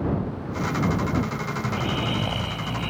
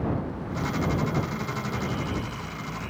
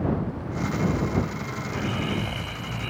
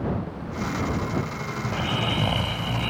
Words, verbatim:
(no speech)